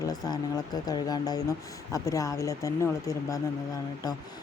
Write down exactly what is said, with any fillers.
ഉള്ള സാധനങ്ങളൊക്കെ കഴുകാണ്ടായിരുന്നു. അപ്പോൾ രാവിലെ തന്നെ അവൾ തിരുമ്പാൻ നിന്നതാണ് കേട്ടോ.